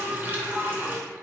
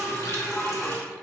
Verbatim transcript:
(no speech)